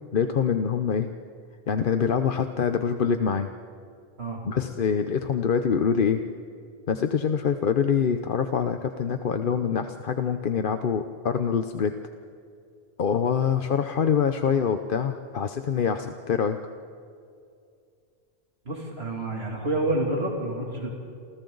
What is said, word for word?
لقيتهم ان هم ايه، يعني كانوا بيلعبوا حتى ده بوش بول ليج معايا. اه. بس لقيتهم دلوقتي بيقولوا لي ايه، انا سبت الجيم شويه فقالوا لي اتعرفوا على كابتن هناك وقال لهم ان احسن حاجه ممكن يلعبوا ارنولد سبليت. هو شرحها لي بقى شويه وبتاع، فحسيت ان هي احسن. إنت ايه رايك؟ بص انا ما يعني اخويا هو اللي جرب، انا ما جربتش